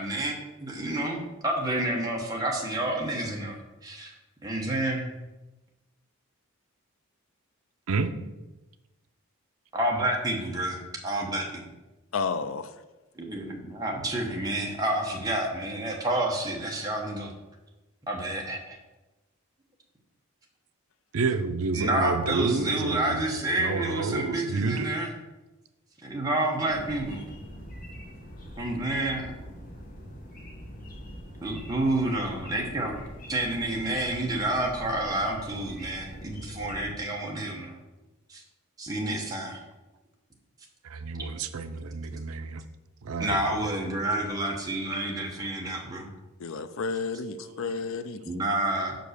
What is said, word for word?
And then, you know, I been in that motherfucker. I see y'all niggas in there. You know what I'm saying? Hmm? All black people, brother. All black people. Oh. I'm tripping, man. Oh, I forgot, man. That pause shit, that's y'all nigga. My bad. Yeah. Nah, it was, it was, I just said there was some bitches in there. It was all black people. I'm saying, ooh, though. They kept saying the nigga name. He did an encore. Like, I'm cool, man. He performed everything I want to do. See you next time. And you wasn't screaming that nigga name. Right. Nah, I wasn't, bro. I ain't gonna lie to you. I ain't that fan out, bro. You're like, Freddie, Freddie. Nah.